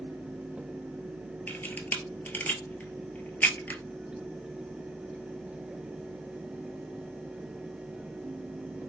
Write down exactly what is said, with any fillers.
(no speech)